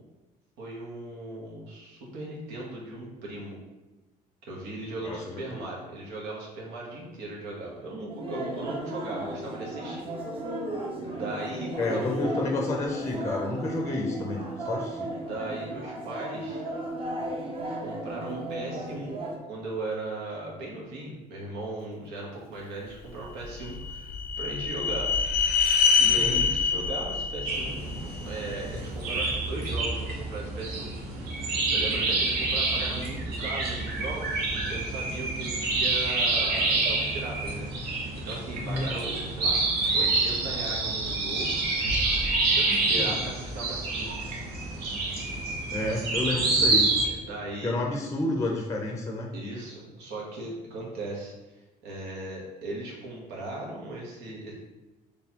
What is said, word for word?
Foi um Super Nintendo de um primo. Que eu vi ele jogando Nossa, Super muito. Mario. Ele jogava Super Mario o dia inteiro, ele jogava. Eu não, eu, eu não jogava, eu gostava de assistir. Daí, É, eu, eu também gosto de assistir, cara. Eu nunca joguei isso também, só assistir. daí meus pais compraram um P S um quando eu era bem novinho. Meu irmão já era um pouco mais velho, eles compraram um P S um pra gente jogar. E aí a gente jogava esse P S um. É, eles compraram acho que dois jogos pra comprar esse P S um. Eu lembro que eles compraram pagaram muito caro esses jogos, porque eles sabiam que existia jogos piratas, né? Então assim, pagaram, sei lá, oitenta reais no jogo, eu pirata custava cinco. É, eu lembro disso aí. Que era um Daí, absurdo a diferença, né? isso, só que acontece, é, eles compraram esse.